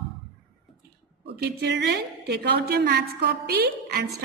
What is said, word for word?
Okay, children, take out your maths copy and start.